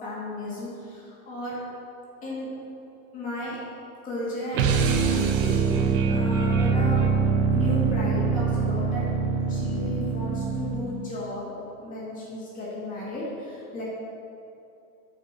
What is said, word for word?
feminism, or in my culture, I see uh, when a new bride talks about that she wants to do job when she's getting married, like